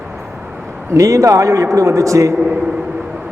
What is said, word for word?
நீண்ட ஆயுள் எப்படி வந்துச்சு?